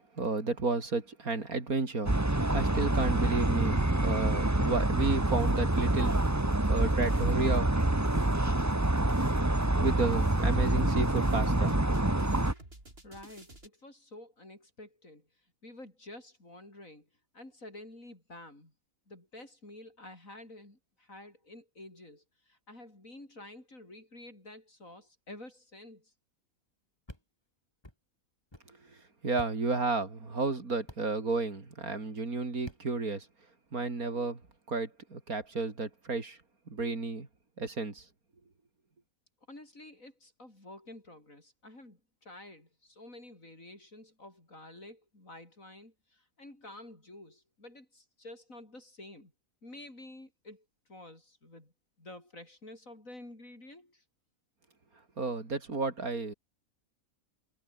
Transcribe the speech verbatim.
Uh, that was such an adventure. I still can't believe me. Uh, wha- we found that little uh, trattoria with the amazing seafood pasta. Right, it was so unexpected. We were just wandering, and suddenly, bam! The best meal I had in, had in ages. I have been trying to recreate that sauce ever since. Yeah, you have. How's that uh, going? I'm genuinely curious. Mine never quite captures that fresh, brainy essence. Honestly, it's a work in progress. I have tried so many variations of garlic, white wine, and calm juice, but it's just not the same. Maybe it was with the freshness of the ingredient. Oh, that's what I